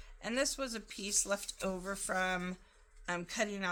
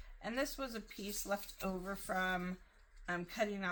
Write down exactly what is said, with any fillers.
And this was a piece left over from um, cutting out